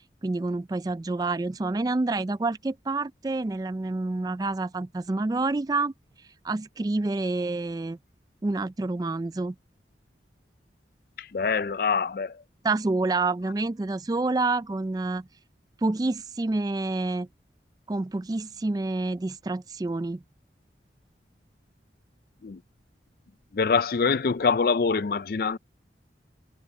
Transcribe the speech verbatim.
quindi con un paesaggio vario. Insomma, me ne andrei da qualche parte nella- in una casa fantasmagorica a scrivere un altro romanzo. Bello, ah, beh. Da sola, ovviamente da sola, con eh, pochissime, con pochissime distrazioni. Verrà sicuramente un capolavoro, immaginando.